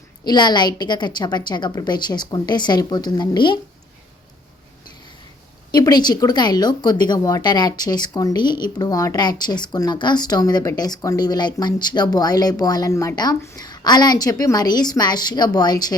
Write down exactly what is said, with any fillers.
ఇలా లైట్గా కచ్చాపచ్చాగా ప్రిపేర్ చేసుకుంటే సరిపోతుందండి. ఇప్పుడు ఈ చిక్కుడుకాయల్లో కొద్దిగా వాటర్ యాడ్ చేసుకోండి. ఇప్పుడు వాటర్ యాడ్ చేసుకున్నాక స్టవ్ మీద పెట్టేసుకోండి. ఇవి లైక్ మంచిగా బాయిల్ అయిపోవాలన్నమాట. అలా అని చెప్పి మరీ స్మాష్గా బాయిల్ చే